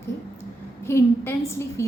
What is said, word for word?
Okay, he intensely feels